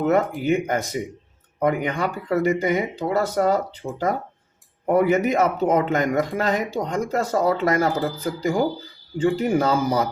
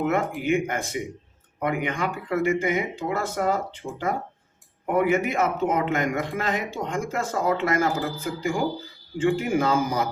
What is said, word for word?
होगा ये ऐसे, और यहाँ पे कर देते हैं थोड़ा सा छोटा। और यदि आपको आउटलाइन रखना है तो हल्का सा आउटलाइन आप रख सकते हो जो कि नाम मात्र